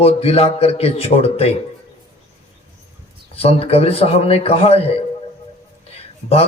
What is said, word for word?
वो दिला करके छोड़ते। संत कबीर साहब ने कहा है